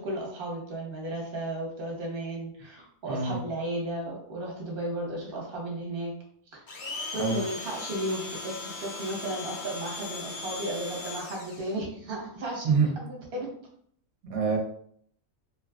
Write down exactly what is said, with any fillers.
كل اصحابي بتوع المدرسه وبتوع زمان واصحاب امم. العيله، ورحت دبي برضه اشوف اصحابي اللي هناك. بس ما حلو. بلحقش اليوم، بس الصبح مثلا افطر مع حد من اصحابي، اتغدى مع حد تاني اتعشى مع حد تالت. آه.